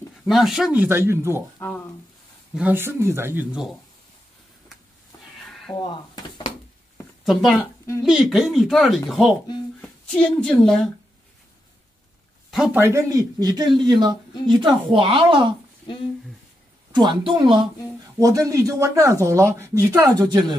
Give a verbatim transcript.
那身体在运作啊，你看身体在运作，哇，怎么办？嗯、力给你这儿了以后，嗯，肩进来，他摆这力，你这力呢，嗯、你这滑了，嗯，转动了，嗯，我这力就往这儿走了，你这儿就进来了。